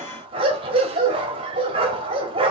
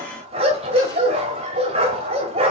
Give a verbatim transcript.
(no speech)